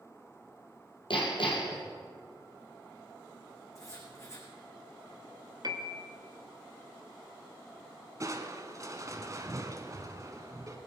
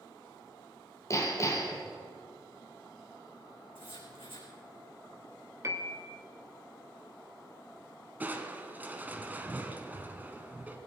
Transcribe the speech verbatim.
(no speech)